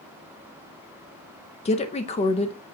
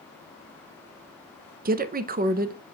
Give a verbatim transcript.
get it recorded,